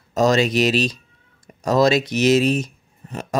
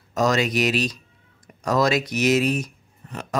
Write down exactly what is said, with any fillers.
और एक येरी और एक येरी